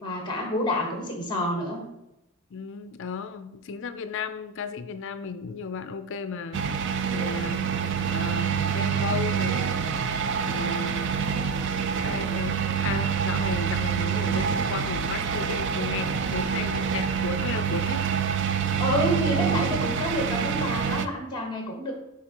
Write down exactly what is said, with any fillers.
và cả vũ đạo cũng xịn sò nữa. Ừ, đó chính ra Việt Nam, ca sĩ Việt Nam mình cũng nhiều bạn ok mà. Ừ thì lúc nãy tôi cũng có điều là cái bài đó là anh chàng này cũng được